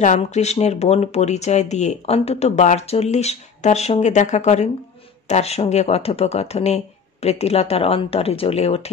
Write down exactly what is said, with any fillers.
রামকৃষ্ণের বোন পরিচয় দিয়ে অন্তত বার চল্লিশ তার সঙ্গে দেখা করেন। তার সঙ্গে কথোপকথনে প্রীতিলতার অন্তরে জ্বলে ওঠে